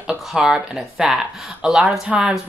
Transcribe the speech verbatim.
a carb and a fat. A lot of times